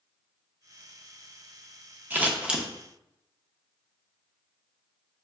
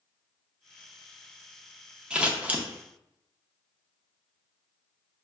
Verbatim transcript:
(no speech)